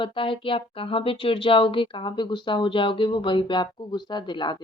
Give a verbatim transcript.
पता है कि आप कहाँ पे चिढ़ जाओगे, कहाँ पे गुस्सा हो जाओगे, वो वहीं पे आपको गुस्सा दिला दे।